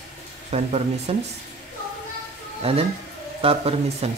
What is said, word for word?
Fan permissions, and then tab permissions.